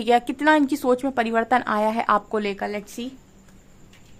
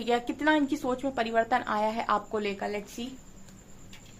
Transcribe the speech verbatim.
या कितना इनकी सोच में परिवर्तन आया है आपको लेकर, लेट्स सी।